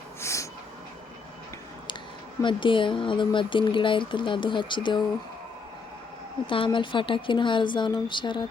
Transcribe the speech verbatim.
ಮದ್ಯ ಅದು ಮದ್ದಿನ ಗಿಡ ಇರ್ತಲ್ಲ ಅದು ಹಚ್ಚಿದೆವು. ಮತ್ತು ಆಮೇಲೆ ಪಟಾಕಿನೂ ಹಾರಿಸ್ದೆವು ನಮ್ಮ ಶರತ್.